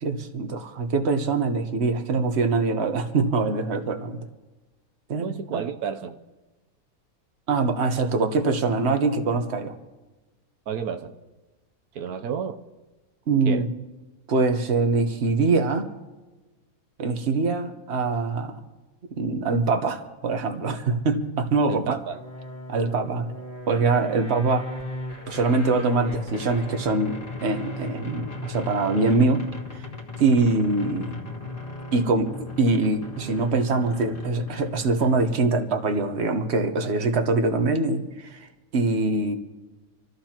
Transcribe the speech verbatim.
Dios santo, ¿a qué persona elegiría? Es que no confío en nadie, la verdad. No voy a dejar pregunta. Puede ser cualquier persona. Ah, bu- ah, exacto, cualquier persona, no alguien que conozca yo. Cualquier persona. ¿Te conoces vos? ¿Quién? Mm, Pues elegiría, elegiría a, al Papa, por ejemplo. Al nuevo El Papa. Papa. Al Papa. Porque ah, el Papa solamente va a tomar decisiones que son en, en- o sea, para bien mío. Y, y, con- y si no pensamos de, es, es de forma distinta el Papa y yo, digamos que, o sea, yo soy católico también y, y